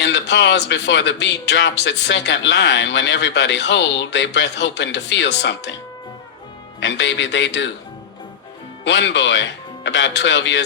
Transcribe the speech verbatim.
In the pause before the beat drops its second line, when everybody hold their breath hoping to feel something. And baby, they do. One boy, about twelve years